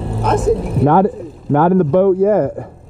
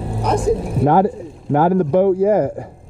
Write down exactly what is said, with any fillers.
I said you not, not in the boat yet.